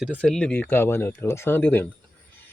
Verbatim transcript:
വെച്ചിട്ട് സെല്ല് വീക്കാവാനായിട്ടുള്ള സാധ്യതയുണ്ട്.